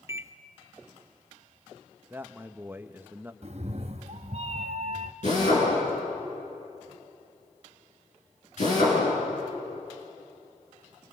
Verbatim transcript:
That, my boy, is the nut.